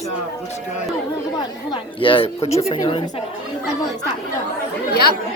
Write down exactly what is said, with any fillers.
job. Which guy? No, hold on, hold on. Yeah, put your finger in. Stop. Yep.